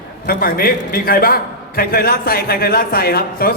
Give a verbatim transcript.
ทางฝั่งนี้มีใครบ้างใครเคยลากไซใครเคยลากไซครับ